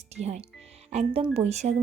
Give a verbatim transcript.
বৃষ্টি হয়। একদম বৈশাখ